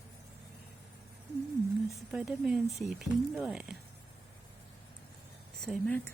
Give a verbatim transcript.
สไปเดอร์แมนสีพิงค์ด้วยสวยมาก